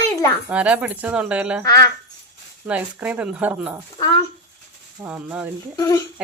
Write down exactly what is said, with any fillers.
ആരാ പിടിച്ചതുണ്ടല്ലോ ഐസ്ക്രീം തിന്നു പറഞ്ഞോ ആ എന്നാ അതിന്റെ